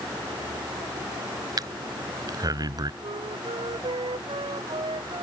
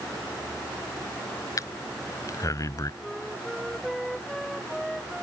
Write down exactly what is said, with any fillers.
Heavy breathing.